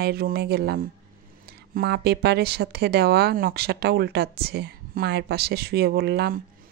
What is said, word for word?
মায়ের রুমে গেলাম। মা পেপারের সাথে দেওয়া নকশাটা উল্টাচ্ছে। মায়ের পাশে শুয়ে বললাম,